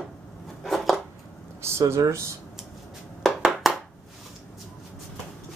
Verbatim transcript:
scissors,